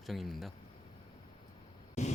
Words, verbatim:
정입니다.